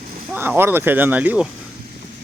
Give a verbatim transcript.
А, орлика йде наліво.